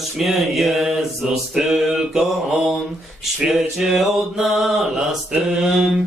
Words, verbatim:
Śmie Jezus, tylko On w świecie odnalazł tym.